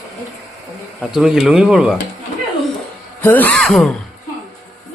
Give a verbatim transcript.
আর তুমি কি লুঙ্গি পরবা?